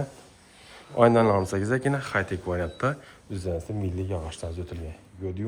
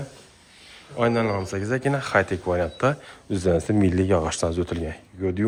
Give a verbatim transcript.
Aynalarımıza giderken high-tech variantta üzerinde milli yağışlarınız ötülgen. Gördüğü